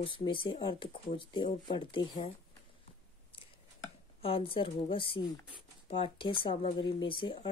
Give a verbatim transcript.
उसमें से अर्थ खोजते और पढ़ते हैं। आंसर होगा सी, पाठ्य सामग्री में से